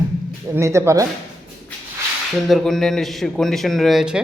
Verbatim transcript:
নিতে পারেন। সুন্দর কন্ডিশন রয়েছে।